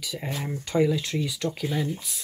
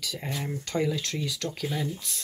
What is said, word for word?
um, toiletries, documents,